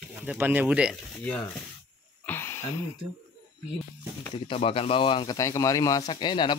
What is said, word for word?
Depannya Bude. Iya. Anu itu. Itu kita bahkan bawang. Katanya kemarin masak eh ada